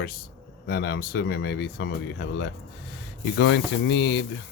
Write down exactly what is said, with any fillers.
then I'm assuming maybe some of you have left. You're going to need